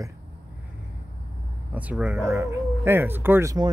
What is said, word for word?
That's a running rat. Anyways, gorgeous morning.